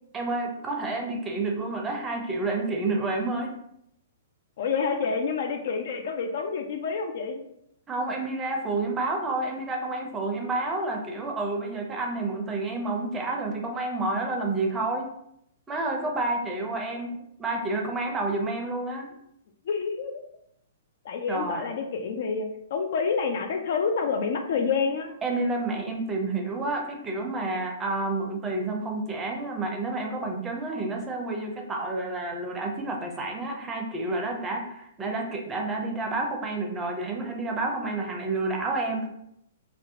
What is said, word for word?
Em ơi, có thể em đi kiện được luôn rồi đó, hai triệu là em kiện được rồi em ơi. Ủa vậy hả chị? Nhưng mà đi kiện thì có bị tốn nhiều chi phí không chị? Không, em đi ra phường em báo thôi, em đi ra công an phường em báo là kiểu ừ bây giờ cái anh này mượn tiền em mà không trả được thì công an mời nó lên làm việc thôi. Má ơi, có ba triệu rồi em, ba triệu là công an đầu giùm em luôn á. Tại vì em sợ là đi kiện thì tốn phí này nọ các thứ, xong rồi bị mất thời gian á. Em đi lên mạng em tìm hiểu á, cái kiểu mà à, mượn tiền xong không trả mà nếu mà em có bằng chứng á, thì nó sẽ quy vô cái tội gọi là lừa đảo chiếm đoạt tài sản á. Hai triệu rồi đó, đã đã đã đã, đã, đã đi ra báo công an được rồi, giờ em có thể đi ra báo công an là thằng này lừa đảo em.